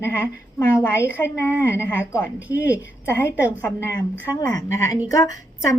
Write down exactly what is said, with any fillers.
นะคะมาไว้ข้างหน้านะคะก่อนที่จะให้เติมคำนามข้างหลังนะคะอันนี้ก็จำ